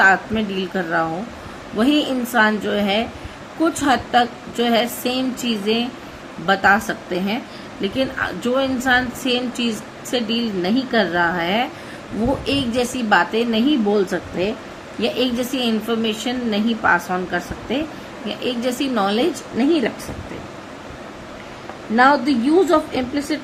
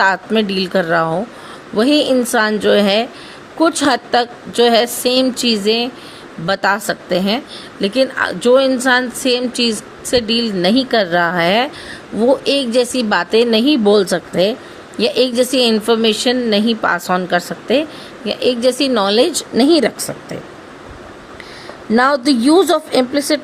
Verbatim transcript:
साथ में डील कर रहा हो वही इंसान जो है कुछ हद तक जो है सेम चीज़ें बता सकते हैं, लेकिन जो इंसान सेम चीज़ से डील नहीं कर रहा है वो एक जैसी बातें नहीं बोल सकते या एक जैसी इन्फॉर्मेशन नहीं पास ऑन कर सकते या एक जैसी नॉलेज नहीं रख सकते। Now the use of implicit